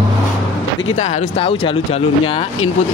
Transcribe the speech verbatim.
Jadi kita harus tahu jalur-jalurnya, input